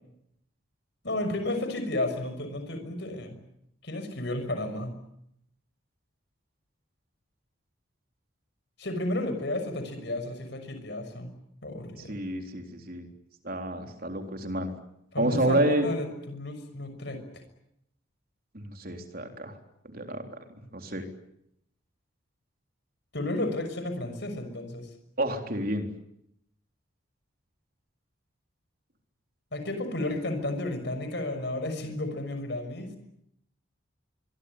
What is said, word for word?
No, el primero está chiteazo, no te, no te- no te- ¿Quién escribió el jarama? Si el primero le pega, este está chiteazo, sí está chiteazo. Qué aburrido. Sí, sí, sí, sí. Está, está loco ese man. Vamos Famosa ahora obra de... de Toulouse-Lautrec. No sé, esta de acá. Ya la verdad, no sé. Toulouse-Lautrec suena francés, entonces. Oh, qué bien. ¿A qué popular cantante británica ganadora de cinco premios Grammys?